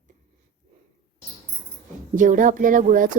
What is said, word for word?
जेवढं आपल्याला गुळाचं